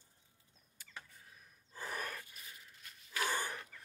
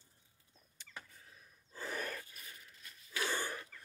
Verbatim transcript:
(no speech)